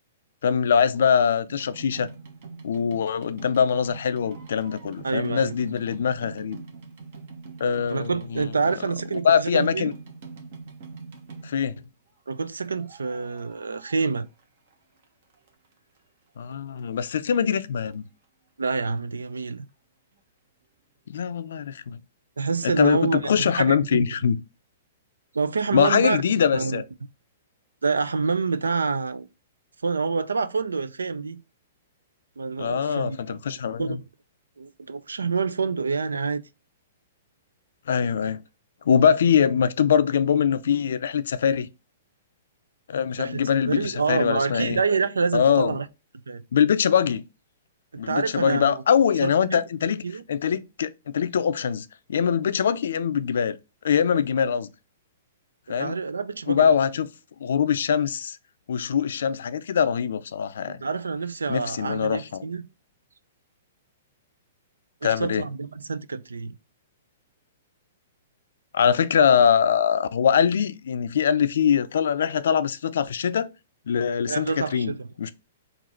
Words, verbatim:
فاهم؟ لو عايز بقى تشرب شيشه وقدام بقى مناظر حلوه والكلام ده كله، فاهم؟ ايوه الناس ايوه. دي اللي دماغها غريب. انا كنت، انت عارف انا أه ساكن، كنت وبقى في ساكن اماكن. فين؟ فين؟ انا كنت ساكن في خيمه. آه بس الخيمه دي رخمه يا ابني. لا يا عم دي جميله. لا والله رخمه. تحس انت ان كنت هو بتخش يعني الحمام فين؟ ما هو في ما هو حمام حاجه بقى جديده بس. يعني ده حمام بتاع فندق، هو تبع فندق الخيم دي. ما بقاش اه يعني. فانت بتخش حمام. كنت كنت بخش حمام الفندق يعني عادي. ايوه ايوه. وبقى في مكتوب برضه جنبهم انه في رحله سفاري. آه مش عارف رحلة جبال البيتو سفاري؟ اه، سفاري ولا ما اسمها اكيد ايه. اي رحله لازم تطلع اه رحله سفاري. بالبيتش باجي. انت بالبيتش عارف باجي بقى، انا او يعني هو انت صاحبي انت ليك صاحبي انت ليك انت ليك تو اوبشنز، يا اما بالبيتش باجي يا اما بالجبال، يا اما بالجمال قصدي. انت عارف، فاهم؟ لا بيتش باجي وبقى ده. وهتشوف غروب الشمس وشروق الشمس، حاجات كده رهيبه بصراحه انت يعني. عارف انا نفسي نفسي ان انا اعمل ايه في اروحها. سينا؟ نفسي تعمل اطلع ايه؟ جبل سانت كاترين. على فكره هو قال لي ان في قال لي في طلع رحله طالعه بس بتطلع في الشتاء ل- هي لسانت بتطلع في كاترين الشتاء. مش